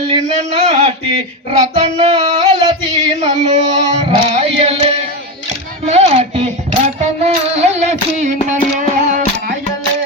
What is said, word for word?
నాటి రతనాల సీమలో రాయలే నాటి రతనాల సీమలో